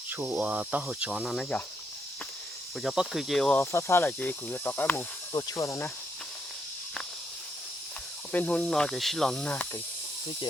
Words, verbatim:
chua tao hồi chó nó nè giờ bây giờ bất cứ gì phát phát là gì cũng tao cái mù tôi chua đó nè bên hôn nó chỉ xí lon nè cái cái gì